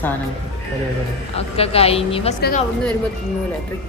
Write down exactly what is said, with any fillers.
ഒക്കെ കഴിഞ്ഞ് ഫസ്റ്റ് ഒക്കെ അവിടുന്ന് വരുമ്പോ തിന്നൂല ട്രിക്ക്